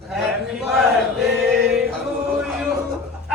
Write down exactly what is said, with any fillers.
Happy birthday to you.